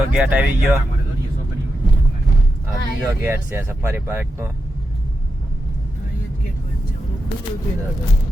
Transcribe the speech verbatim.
Gate આવી ગયો. આ બીજો ગેટ છે સફારી પાર્ક નો.